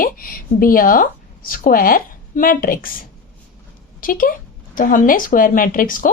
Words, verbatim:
Be a square matrix. ठीक है, तो हमने स्क्वायर मैट्रिक्स को